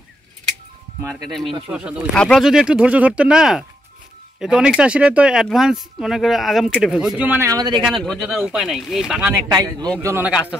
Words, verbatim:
মার্কেটে মেইন সমস্যা তো আপনারা যদি একটু ধৈর্য ধরতেন না এতে অনেক চাষিরা তো অ্যাডভান্স মনে করে আগাম কেটে ফেলছে। ধৈর্য মানে আমাদের এখানে ধৈর্য ধরার উপায় নাই, এই বাগানে একটাই লোকজন অনেক আসতে